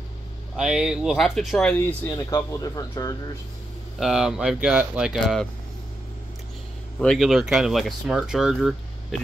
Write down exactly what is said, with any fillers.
I will have to try these in a couple of different chargers. Um, I've got like a regular kind of like a smart charger